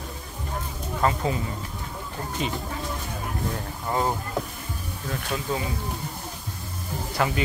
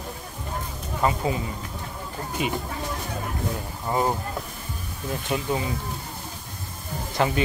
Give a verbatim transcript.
방풍 뽑기. 네, 아우, 이런 전동 장비